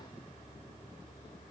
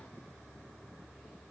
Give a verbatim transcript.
(no speech)